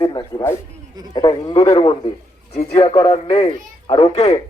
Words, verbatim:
নাকি ভাই? এটা হিন্দুদের মন্দির, জিজিয়া করার নেই। আর ওকে